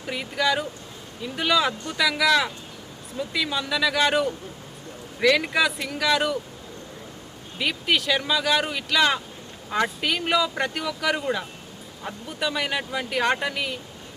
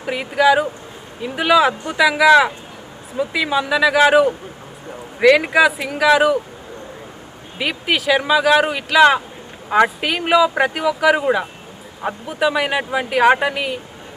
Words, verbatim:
ప్రీత్ గారు ఇందులో అద్భుతంగా స్మృతి మందన గారు, రేణుకా సింగ్ గారు, దీప్తి శర్మ గారు, ఇట్లా ఆ టీంలో ప్రతి ఒక్కరు కూడా అద్భుతమైనటువంటి ఆటని